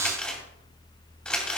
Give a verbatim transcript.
(no speech)